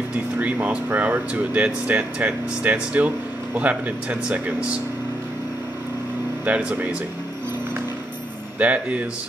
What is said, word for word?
fifty-three miles per hour to a dead stand, standstill will happen in ten seconds. That is amazing. That is